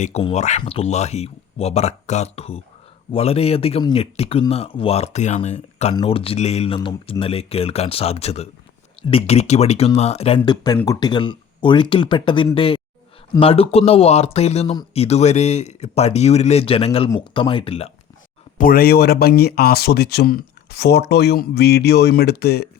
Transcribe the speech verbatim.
അലൈക്കും വറഹ്മത്തുള്ളാഹി വബറകാതുഹു. വളരെയധികം ഞെട്ടിക്കുന്ന വാർത്തയാണ് കണ്ണൂർ ജില്ലയിൽ നിന്നും ഇന്നലെ കേൾക്കാൻ സാധിച്ചത്. ഡിഗ്രിക്ക് പഠിക്കുന്ന രണ്ട് പെൺകുട്ടികൾ ഒഴുക്കിൽപ്പെട്ടതിൻ്റെ നടുക്കുന്ന വാർത്തയിൽ നിന്നും ഇതുവരെ പടിയൂരിലെ ജനങ്ങൾ മുക്തമായിട്ടില്ല. പുഴയോര ഭംഗി ആസ്വദിച്ചും ഫോട്ടോയും വീഡിയോയും എടുത്ത്